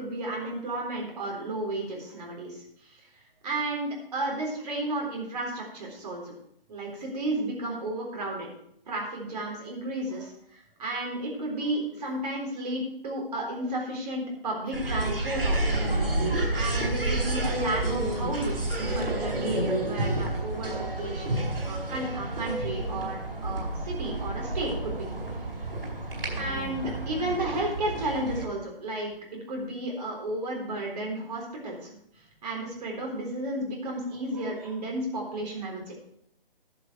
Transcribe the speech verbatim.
could be unemployment or low wages nowadays. And uh, the strain on infrastructures also, like cities become overcrowded, traffic jams increases, and it could be sometimes lead to uh, insufficient public transport also, and there could be a lack of housing in particular areas where the overpopulation uh, coun- a country or a city or a state could be. And even the healthcare challenges also, like it could be uh, overburdened hospitals, and the spread of diseases becomes easier in dense population, I would say.